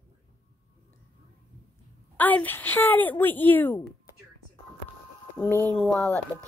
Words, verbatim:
I've had it with you. Meanwhile, at the